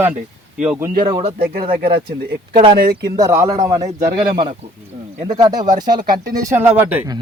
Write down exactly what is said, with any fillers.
అండి ఇగో గుంజర కూడా దగ్గర దగ్గర వచ్చింది. ఎక్కడ అనేది కింద రాలడం అనేది జరగలే మనకు, ఎందుకంటే వర్షాలు కంటిన్యూషన్ లో పడ్డాయి.